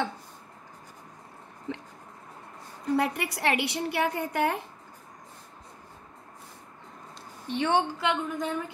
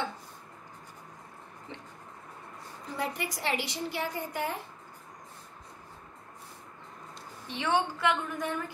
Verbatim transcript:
Matrix addition क्या कहता है? योग का गुणधर्म